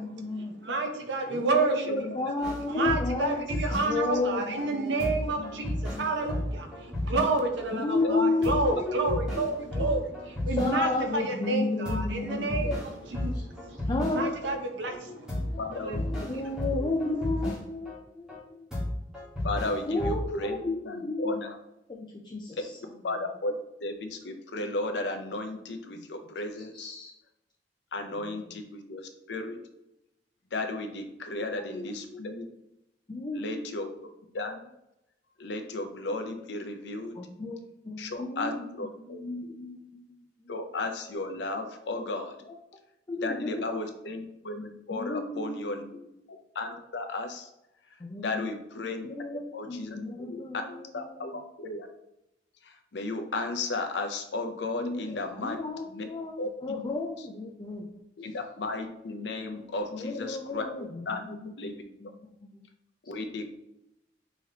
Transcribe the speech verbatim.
Mighty God, we worship you. Mighty God, we give you honor, oh God, in the name of Jesus. Hallelujah. Glory to the Lamb of God. Glory, glory, glory, glory. We magnify your name, God, in the name of Jesus. Mighty God, we bless you. Hallelujah. Father, we give you praise and honor. Thank you, Jesus. Thank you, Father, for Davis. We pray, Lord, that anoint it with your presence, anoint it with your spirit, that we declare that in this place, let your glory done, let your glory be revealed. Show us your show us your love, oh God. That the Bible says when we call upon your name, answer us. That we pray, oh Jesus, answer our prayer. May you answer us, oh God, in the mighty name of Jesus. In the mighty name of Jesus Christ, and we believe it. We